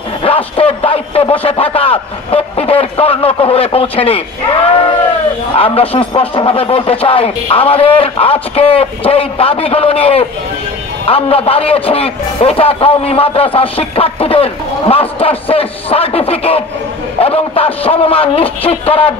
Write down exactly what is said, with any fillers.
রাষ্ট্রের দায়িত্বে বসে থাকা ব্যক্তিদের কর্ণকুহরে পৌঁছেনি। আমরা সুস্পষ্টভাবে বলতে চাই, আমাদের আজকে যেই দাবিগুলো নিয়ে আমরা দাঁড়িয়েছি, এটা কওমি মাদ্রাসার শিক্ষার্থীদের মাস্টার্সের সার্টিফিকেট এবং তার সমমান নিশ্চিত করার